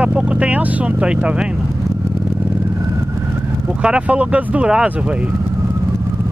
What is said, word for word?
a pouco tem assunto aí, tá vendo? O cara falou Gus Durazo, velho.